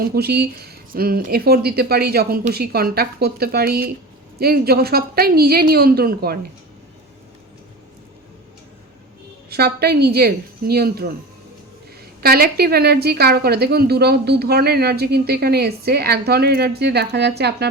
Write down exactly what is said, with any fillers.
খুশি এফোর্ট দিতে পারি, যখন খুশি কন্ট্যাক্ট করতে পারি, সবটাই নিজে নিয়ন্ত্রণ করে, সবটাই নিজের নিয়ন্ত্রণ। কালেকটিভ এনার্জি কারো করে, দেখুন দু দু ধরনের এনার্জি কিন্তু এখানে এসছে। এক ধরনের এনার্জিতে দেখা যাচ্ছে আপনার